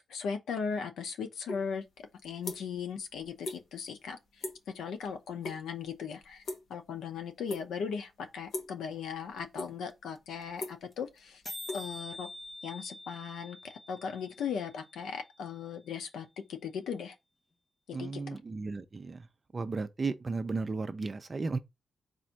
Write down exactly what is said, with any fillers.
Sweater atau sweatshirt, kayak pakaian jeans, kayak gitu-gitu sih, Kak. Kecuali kalau kondangan gitu ya. Kalau kondangan itu ya baru deh pakai kebaya atau enggak pakai apa tuh, eee, rok yang span kayak atau kalau gitu ya pakai, eee, dress batik gitu-gitu deh. Jadi gitu. Mmm, iya iya. Wah berarti benar-benar luar biasa ya